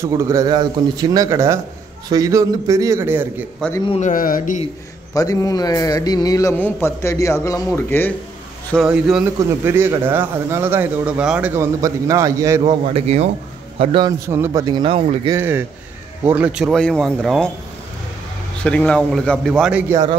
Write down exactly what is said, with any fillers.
கொடுக்குறாரு. அது கொஞ்சம் சின்ன கடை. ஸோ இது வந்து பெரிய கடையாக இருக்குது. பதிமூணு அடி பதிமூணு அடி நீளமும் பத்து அடி அகலமும் இருக்குது. ஸோ இது வந்து கொஞ்சம் பெரிய கடை. அதனால தான் இதோட வாடகை வந்து பார்த்திங்கன்னா ஐயாயிரரூவா வாடகையும், அட்வான்ஸ் வந்து பார்த்திங்கன்னா உங்களுக்கு ஒரு லட்ச ரூபாயும் வாங்குகிறோம். சரிங்களா? உங்களுக்கு அப்படி வாடகைக்கு யாராவது